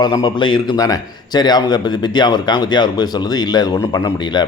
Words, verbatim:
நம்ம பிள்ளை இருக்கும் தானே, சரி அவங்க வித்யாவும் இருக்காங்க, வித்யாவும் போய் சொல்லுது இல்லை இது ஒன்றும் பண்ண முடியல.